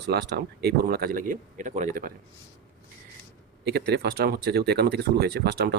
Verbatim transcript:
Last term এই formula কাজে লাগিয়ে এটা করা যেতে পারে। এক্ষেত্রে ফার্স্ট টার্ম হচ্ছে যেহেতু একান্ন থেকে শুরু হয়েছে, ফার্স্ট টার্মটা